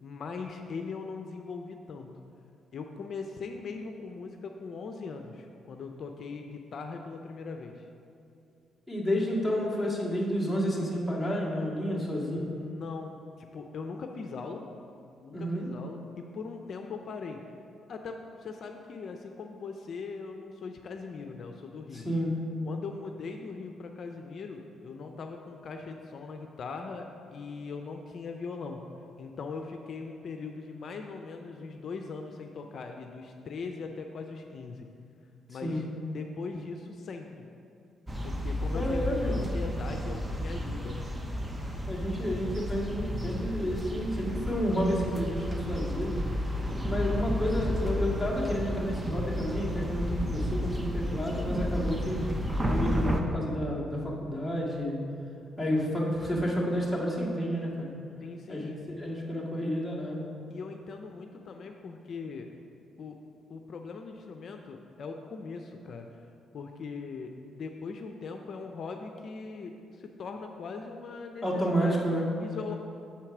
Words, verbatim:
mas ele eu não desenvolvi tanto. Eu comecei mesmo com música com onze anos, quando eu toquei guitarra pela primeira vez. E desde então foi assim, desde os onze assim, sem parar, na aulinha, sozinho? Não, tipo, eu nunca fiz aula, nunca uhum. fiz aula, e por um tempo eu parei. Até você sabe que, assim como você, eu não sou de Casimiro, né? Eu sou do Rio. Sim. Quando eu mudei do Rio para Casimiro, eu não estava com caixa de som na guitarra e eu não tinha violão. Então eu fiquei um período de mais ou menos uns dois anos sem tocar, ali, dos treze até quase os quinze. Mas Sim. depois disso, sempre. Porque como eu tenho ansiedade, eu me ajuda. A gente, a gente sempre, sempre, sempre foi um hobby assim que a gente fazia. Mas uma coisa, eu estava querendo entrar nesse hobby também, né? Eu sou um teclado, mas acabou que por causa da, da faculdade. Aí você faz faculdade de trabalho sem empenho, né, cara? Sim, sim. A gente, a gente fica na correria danada. E eu entendo muito também porque o, o problema do instrumento é o começo, cara. Porque depois de um tempo é um hobby que se torna quase uma necessidade. Automático, né? Visual,